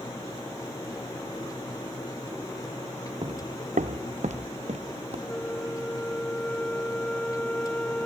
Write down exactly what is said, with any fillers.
(no speech)